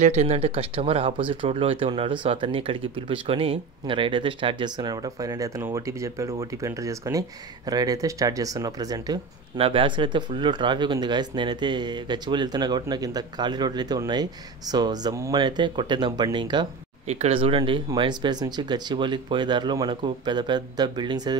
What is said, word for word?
Late ఏంటంటే customer opposite రోడ్లో అయితే ఉన్నాడు. సో అతన్ని ఇక్కడికి పిలిపించుకొని రైడ్ అయితే స్టార్ట్ చేస్తున్నాను అనమాట. ఫైనల్లీ అతను ఓటీపీ చెప్పాడు, ఓటీపీ ఎంటర్ చేసుకొని రైడ్ అయితే స్టార్ట్ చేస్తున్నా. ప్రజెంట్ నా బ్యాక్ సైడ్ అయితే ఫుల్ ట్రాఫిక్ ఉంది గాయస్. నేనైతే గచ్చిబౌలి వెళ్తున్నా కాబట్టి నాకు ఇంత ఖాళీ రోడ్లు అయితే ఉన్నాయి. సో జమ్మని అయితే కొట్టేద్దాం బండి. ఇంకా ఇక్కడ చూడండి మైండ్ స్పేస్ నుంచి గచ్చిబౌలికి పోయే దారిలో మనకు పెద్ద పెద్ద బిల్డింగ్స్ అయితే